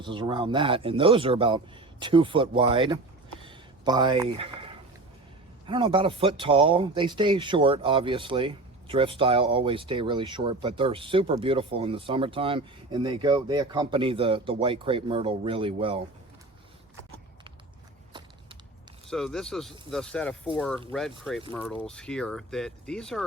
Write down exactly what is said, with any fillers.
around that, and those are about two foot wide by, I don't know, about a foot tall. They stay short, obviously. Drift style always stay really short, but they're super beautiful in the summertime, and they go they accompany the the white crepe myrtle really well. So this is the set of four red crepe myrtles here. That these are